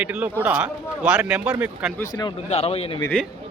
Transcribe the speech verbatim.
టైటిల్లో కూడా వారి నెంబర్ మీకు కనిపిస్తూనే ఉంటుంది, అరవై ఎనిమిది